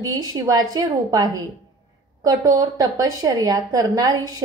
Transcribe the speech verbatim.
नदी शिवाचे रूप आहे. कठोर तपश्चर्या करणारी